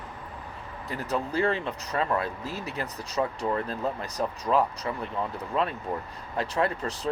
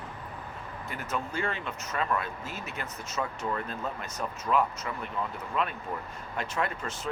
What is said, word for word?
In a delirium of tremor, I leaned against the truck door and then let myself drop, trembling onto the running board. I tried to persuade